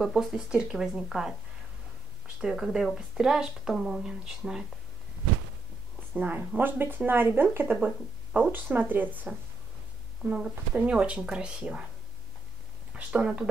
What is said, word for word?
после стирки возникает. Что когда его постираешь, потом молния начинает. Не знаю. Может быть, на ребенке это будет получше смотреться. Но вот это не очень красиво. Что она туда